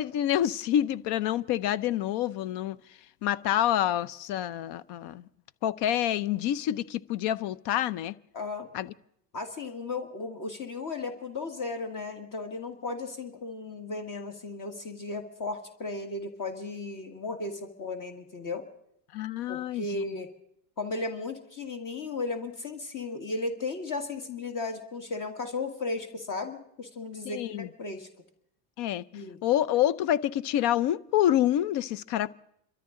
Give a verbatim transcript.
de Neocide para não pegar de novo, não matar a, a, a, qualquer indício de que podia voltar, né? Ah, A- assim, o meu, o, o Shiryu, ele é zero, né? Então ele não pode, assim, com um veneno, assim, né? O Cid é forte pra ele, ele pode morrer se eu for nele, entendeu? Ai, gente. Porque, como ele é muito pequenininho, ele é muito sensível. E ele tem já sensibilidade com o cheiro. É um cachorro fresco, sabe? Costumo dizer que ele é Sim. fresco. É. Hum. Ou, ou tu vai ter que tirar um por um desses caras